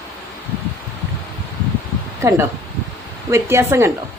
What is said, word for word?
കണ്ടോ വ്യത്യാസം കണ്ടോ?